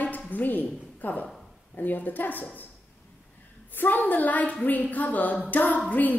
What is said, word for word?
light green cover, and you have the tassels. From the light green cover, dark green